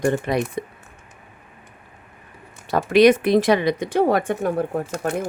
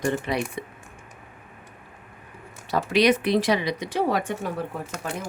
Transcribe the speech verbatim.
ஒரு price. So அப்படியே screenshot எடுத்துகிட்டு வாட்ஸ்அப் நம்பருக்கு வாட்ஸ்அப் பண்ணி